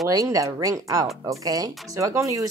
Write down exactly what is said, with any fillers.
pulling the ring out, okay? So we're gonna use